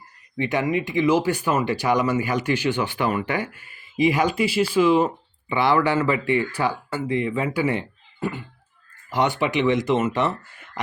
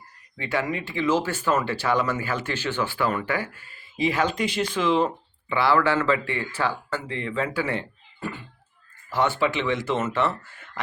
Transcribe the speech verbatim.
వీటన్నిటికీ లోపిస్తూ ఉంటాయి. చాలామంది హెల్త్ ఇష్యూస్ వస్తూ ఉంటాయి. ఈ హెల్త్ ఇష్యూస్ రావడాన్ని బట్టి చాలామంది వెంటనే హాస్పిటల్కి వెళ్తూ ఉంటాం.